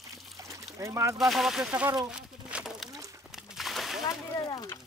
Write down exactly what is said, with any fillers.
এই মাছ বাঁচাবার চেষ্টা করো।